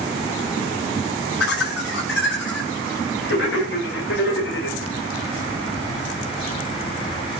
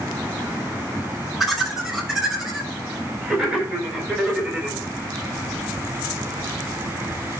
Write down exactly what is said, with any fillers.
(no speech)